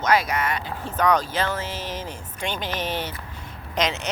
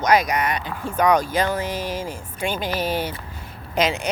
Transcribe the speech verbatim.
white guy, and he's all yelling and screaming, and